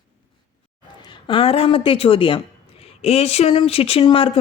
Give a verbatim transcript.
ആറാമത്തെ ചോദ്യം, യേശുവിനും ശിഷ്യന്മാർക്കും